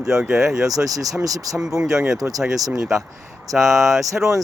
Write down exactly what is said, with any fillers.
역에 여섯 시 삼십삼 분경에 도착했습니다. 자, 새로운